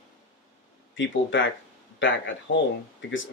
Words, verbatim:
people back back at home, because